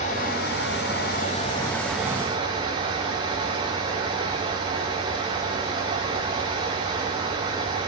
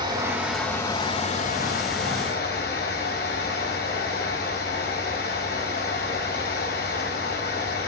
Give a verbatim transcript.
(no speech)